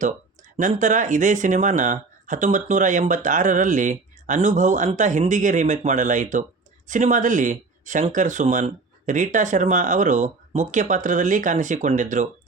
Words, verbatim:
ಇತ್ತು. ನಂತರ ಇದೇ ಸಿನಿಮಾನ ಹತ್ತೊಂಬತ್ತು ನೂರ ಎಂಬತ್ತಾರರಲ್ಲಿ ಅನುಭವ್ ಅಂತ ಹಿಂದಿಗೆ ರೀಮೇಕ್ ಮಾಡಲಾಯಿತು. ಸಿನಿಮಾದಲ್ಲಿ ಶಂಕರ್ ಸುಮನ್, ರೀಟಾ ಶರ್ಮಾ ಅವರು ಮುಖ್ಯ ಪಾತ್ರದಲ್ಲಿ ಕಾಣಿಸಿಕೊಂಡಿದ್ದರು.